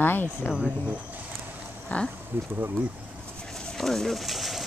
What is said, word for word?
Nice over here. Huh? Look for her roof. Oh, look.